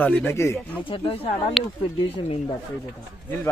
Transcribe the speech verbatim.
Lagi. Ini cerdas ada lu pedis minda.